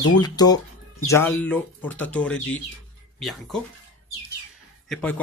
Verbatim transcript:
Adulto giallo portatore di bianco, e poi qua